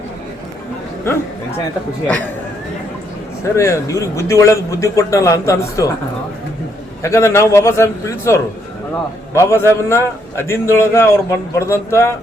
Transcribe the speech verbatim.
Tension ಆಯ್ತಾ ಖುಷಿ ಆಯ್ತು ಸರ್. ಇವ್ರಿಗೆ ಬುದ್ಧಿ ಒಳ್ಳೇದು ಬುದ್ಧಿ ಕೊಟ್ಟನಲ್ಲ ಅಂತ ಅನಿಸ್ತು. ಯಾಕಂದ್ರೆ ನಾವು ಬಾಬಾ ಸಾಹೇಬ್ ಪ್ರೀತಿಸೋರು. ಬಾಬಾ ಸಾಹೇಬನ್ನ ಅಧೀನದೊಳಗ ಅವ್ರು ಬಂದ್ ಬರೆದಂತ